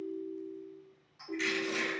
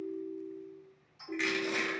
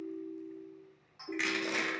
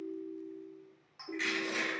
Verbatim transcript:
(no speech)